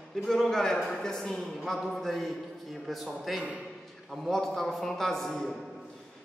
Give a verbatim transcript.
Liberou, galera, porque assim, uma dúvida aí que o pessoal tem, a moto tava fantasia.